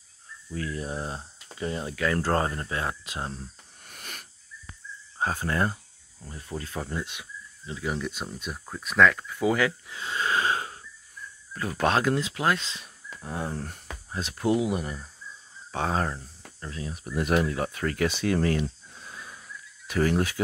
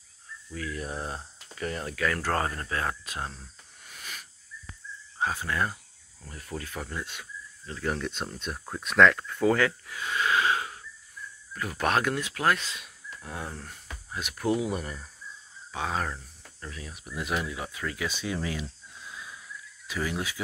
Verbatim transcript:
We are uh, going out on a game drive in about um, half an hour. We'll have forty-five minutes. I'm going to go and get something to quick snack beforehand. Bit of a bargain, this place. Um, has a pool and a bar and everything else, but there's only like three guests here, me and two English girls.